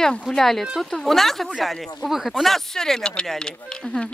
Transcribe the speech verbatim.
Гуляли тут у, у нас выходцев, гуляли. У, выходцев. У нас все время гуляли. Угу.